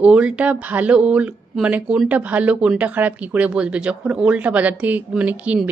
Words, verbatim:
ওলটা ভালো ওল মানে কোনটা ভালো কোনটা খারাপ কি করে বুঝবে? যখন ওলটা বাজার থেকে মানে কিনবে